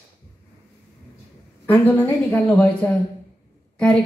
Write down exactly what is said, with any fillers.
आन्दोलनै निकाल्नु भएछ, कार्य